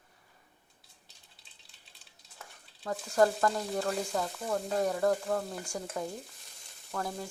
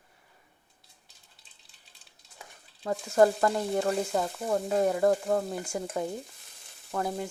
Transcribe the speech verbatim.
ಮತ್ತು ಸ್ವಲ್ಪನೇ ಈರುಳ್ಳಿ ಸಾಕು, ಒಂದು ಎರಡು ಅಥವಾ ಮೆಣಸಿನ್ಕಾಯಿ ಒಣಮೆಣಸಿನ್ಕಾಯಿ